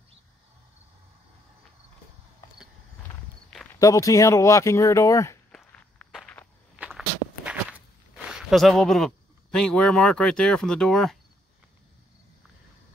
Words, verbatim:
Double T-handle locking rear door. Does have a little bit of a paint wear mark right there from the door.